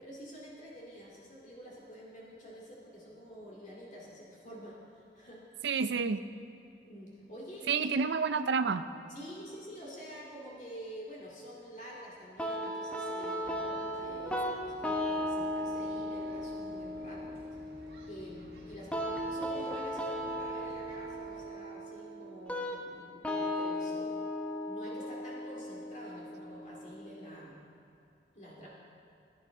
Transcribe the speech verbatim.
Pero sí son entretenidas, esas películas se pueden ver muchas veces porque son como livianitas de cierta forma. Sí, sí. Mm, Sí, y Oye, tiene muy buena trama. sí, sí, sí, o sea, como que, bueno, son largas también, entonces eh, igual eh, es como para sentarse ahí y verlas un buen rato. Eh, y las películas son como buenas igual como para ver en la casa, o sea, así como en, en- en la televisión. No hay que estar tan concentrado en el fondo como para seguirle la, la trama.